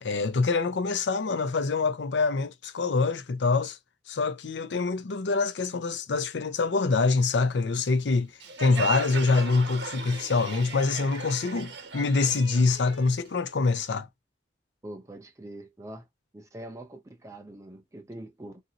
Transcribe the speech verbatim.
É, eu tô querendo começar, mano, a fazer um acompanhamento psicológico e tal. Só que eu tenho muita dúvida nessa questão das, das diferentes abordagens, saca? Eu sei que tem várias, eu já li um pouco superficialmente, mas assim, eu não consigo me decidir, saca? Eu não sei por onde começar. Pô, pode crer. Ó, isso aí é mó complicado, mano. Porque tem, pô,